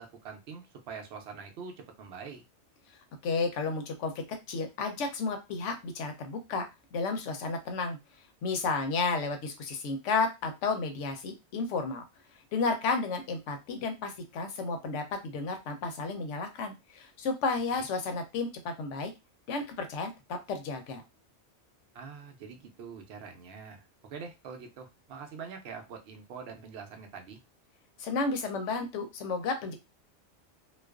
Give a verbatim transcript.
lakukan tim supaya suasana itu cepat membaik? Oke, kalau muncul konflik kecil, ajak semua pihak bicara terbuka dalam suasana tenang. Misalnya lewat diskusi singkat atau mediasi informal. Dengarkan dengan empati dan pastikan semua pendapat didengar tanpa saling menyalahkan. Supaya Baik. suasana tim cepat membaik dan kepercayaan tetap terjaga. Ah, jadi gitu caranya. Oke deh kalau gitu. Makasih banyak ya buat info dan penjelasannya tadi. Senang bisa membantu. Semoga penj-